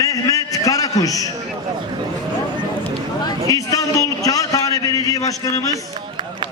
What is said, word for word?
Mehmet Karakuş. İstanbul Kağıthane Belediye Başkanımız